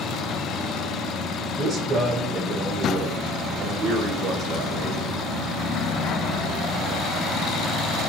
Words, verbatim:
This gun, it can only work on a weary bus line.